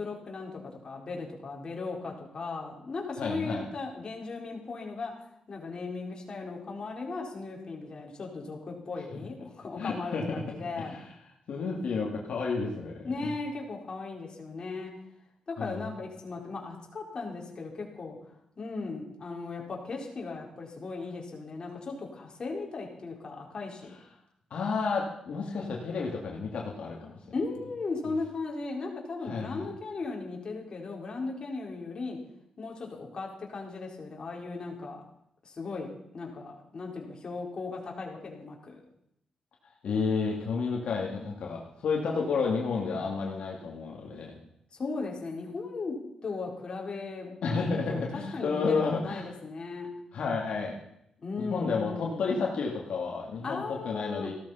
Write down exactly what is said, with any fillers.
ロックなんとかとかベルとかベルオカとかなんかそういった原住民っぽいのがなんかネーミングしたようなオカマーレがスヌーピーみたいなちょっと族っぽいオカマーレって感じでスヌーピーの方が可愛いですね。ね結構可愛いんですよね。だからなんかいくつもあって、まあ暑かったんですけど結構うんあのやっぱ景色がやっぱりすごいいいですよね。なんかちょっと火星みたいっていうか赤いし。ああもしかしたらテレビとかで見たことあるかもしれない。うんそんな感じ。なんか多分グランドキャニオンに似てるけど、グランドキャニオンよりもうちょっと丘って感じですよね。ああいうなんかすごいなんかなんていうか標高が高いわけでもなく。ええー、興味深い。なんかそういったところ日本ではあんまりないと思うので。そうですね。日本とは比べ確かに似てることないですね。はいはい。日本でも鳥取砂丘とかは日本っぽくないので